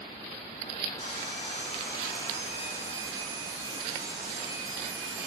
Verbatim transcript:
(no speech)